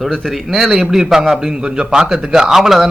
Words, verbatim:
அதோட சரி நேரில் எப்படி இருப்பாங்க அப்படின்னு கொஞ்சம் பார்க்கறதுக்கு ஆவலா